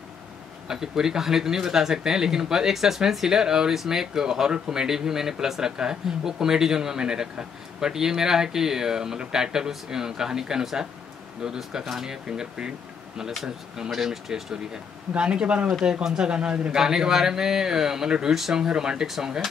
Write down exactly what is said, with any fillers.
बाकी पूरी कहानी तो नहीं बता सकते हैं, लेकिन बस एक सस्पेंस थ्रिलर और इसमें एक हॉरर कॉमेडी भी मैंने प्लस रखा है, वो कॉमेडी जोन में मैंने रखा है। बट ये मेरा है कि मतलब टाइटल उस कहानी के अनुसार दो दोस्त का कहानी है, फिंगरप्रिंट मतलब मर्डर मिस्ट्री स्टोरी है। गाने के बारे में बताइए, कौन सा गाना? गाने के बारे में मतलब डुएट सॉन्ग है, रोमांटिक सॉन्ग है,